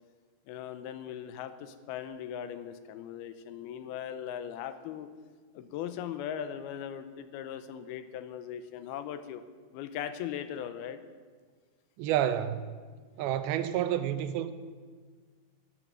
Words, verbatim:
You know, and then we'll have to spend regarding this conversation. Meanwhile, I'll have to uh, go somewhere. Otherwise, I would, it, that was some great conversation. How about you? We'll catch you later. All right. Yeah, yeah. Uh, thanks for the beautiful